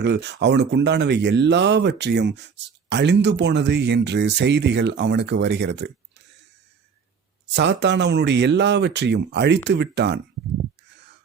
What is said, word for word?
அவனுக்கு உண்டானவை எல்லாவற்றையும் அழிந்து போனது என்று செய்திகள் அவனுக்கு வருகிறது. சாத்தான் அவனுடைய எல்லாவற்றையும் அழித்து விட்டான்.